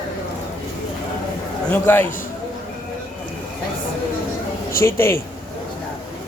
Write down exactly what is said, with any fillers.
Ano guys? City.